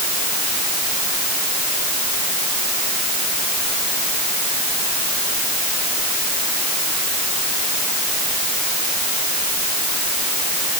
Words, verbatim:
(no speech)